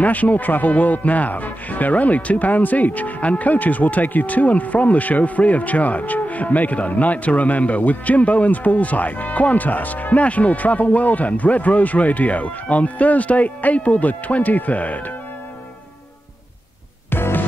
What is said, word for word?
National Travel World Now. They're only two pounds each, and coaches will take you to and from the show free of charge. Make it a night to remember with Jim Bowen's Bullseye, Qantas, National Travel World and Red Rose Radio on Thursday, April the twenty-third.